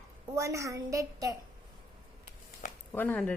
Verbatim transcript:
one hundred ten. one hundred